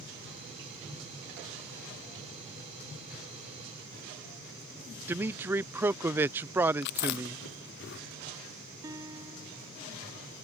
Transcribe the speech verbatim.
Dmitry Prokofiev brought it to me.